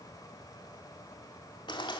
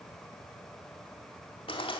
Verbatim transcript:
(no speech)